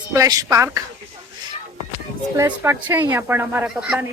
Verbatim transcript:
Splash park splash park છે. અહીંયા પણ અમારા કપડાની